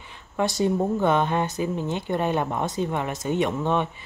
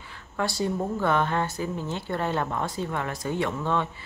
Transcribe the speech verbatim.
Có sim bốn G ha, sim mình nhét vô đây là bỏ sim vào là sử dụng thôi.